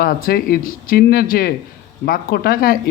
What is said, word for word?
আছে এই চিহ্নের যে বাক্যটা